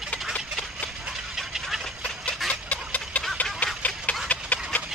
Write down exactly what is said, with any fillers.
(no speech)